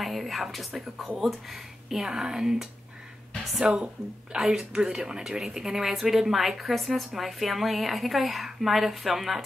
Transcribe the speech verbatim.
I have just like a cold, and so I really didn't want to do anything anyways. We did my Christmas with my family. I think I might have filmed that